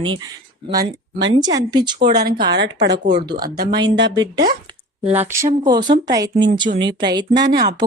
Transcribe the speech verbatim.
మంచి అనిపించుకోవడానికి ఆరాట పడకూడదు. అర్థమైందా బిడ్డ? లక్ష్యం కోసం ప్రయత్నించు, నీ ప్రయత్నాన్ని ఆప